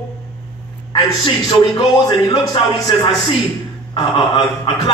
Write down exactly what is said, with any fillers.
and see. So he goes and he looks out. He says, I see a, a, a cloud.